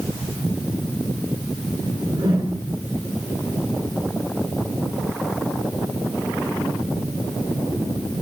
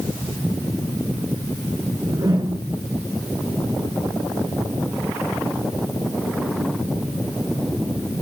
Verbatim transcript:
(no speech)